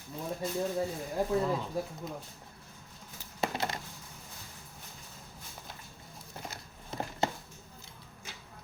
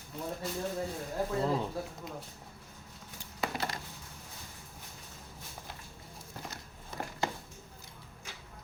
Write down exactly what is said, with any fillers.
mobile फाईलवर झाली आहे पहिले सुद्धा खोला